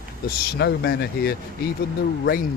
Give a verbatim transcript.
The snowmen are here, even the rain